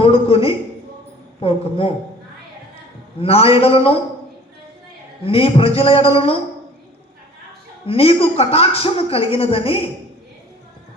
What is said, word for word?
తోడుకొని పోకుము. నా ఎడలను నీ ప్రజల ఎడలను నీకు కటాక్షము కలిగినదని